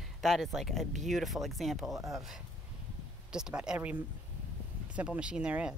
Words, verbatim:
That is like a beautiful example of just about every simple machine there is.